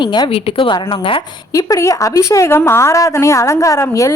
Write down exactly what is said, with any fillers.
நீங்க வீட்டுக்கு வரணுங்க. இப்படி அபிஷேகம், ஆராதனை, அலங்காரம்